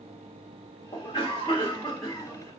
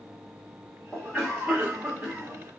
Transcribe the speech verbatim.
(no speech)